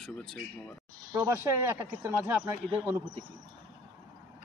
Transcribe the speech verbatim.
শুভেচ্ছা, ঈদ মোবারক। প্রবাসে একাকিত্বের মাঝে আপনার ঈদের অনুভূতি কি?